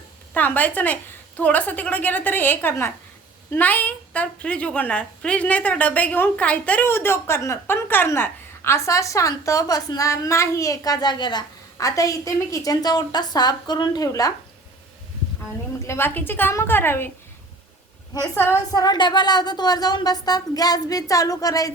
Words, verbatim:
थांबायचं नाही. थोडंसं तिकडं गेलं तरी हे करणार नाही तर फ्रीज उघडणार, फ्रीज नाही तर डबे घेऊन काहीतरी उद्योग करणार, पण करणार. असा शांत बसणार नाही एका जागेला. आता इथे मी किचनचा ओटा साफ करून ठेवला आणि म्हटले बाकीची कामं करावी. हे सरळ सरळ डबा लावतात, वर जाऊन बसतात, गॅस बीस चालू करायचं.